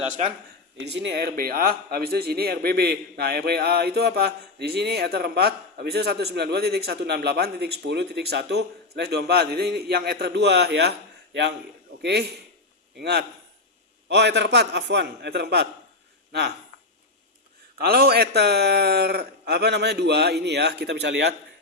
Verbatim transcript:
jelaskan di sini R B A, habis itu di sini R B B. Nah, R B A itu apa? Di sini ether empat, habis itu seratus sembilan puluh dua titik seratus enam puluh delapan titik sepuluh titik satu slash dua puluh empat. Ini yang ether dua ya. Yang oke. Okay. Ingat. Oh, ether empat, afwan, ether empat. Nah, kalau ether apa namanya dua ini ya, kita bisa lihat